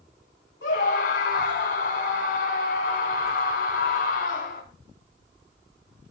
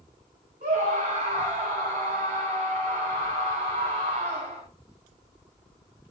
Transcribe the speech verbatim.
(no speech)